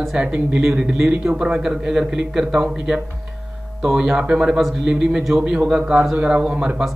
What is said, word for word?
setting delivery, delivery के ऊपर मैं अगर क्लिक करता हूँ, ठीक है, तो यहाँ पे हमारे पास डिलीवरी में जो भी होगा कार्स वगैरह वो हमारे पास